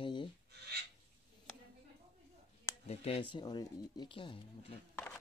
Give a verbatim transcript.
है ये देखते हैं इसे। और ये क्या है मतलब